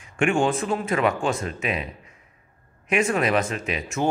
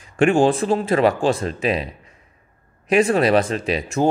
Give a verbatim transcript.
그리고 수동태로 바꿨을 때 해석을 해봤을 때 주어